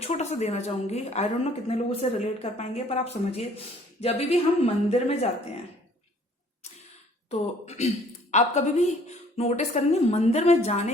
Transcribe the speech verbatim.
छोटा सा देना चाहूंगी, आई डोंट नो कितने लोगों से रिलेट कर पाएंगे, पर आप समझिए जब भी हम मंदिर में जाते हैं तो आप कभी भी नोटिस करेंगे मंदिर में जाने